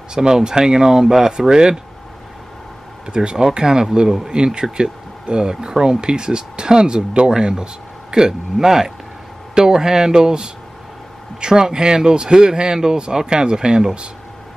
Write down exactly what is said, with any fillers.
Some of them's hanging on by a thread, but there's all kind of little intricate uh, chrome pieces. Tons of door handles. Good night. Door handles, trunk handles, hood handles, all kinds of handles.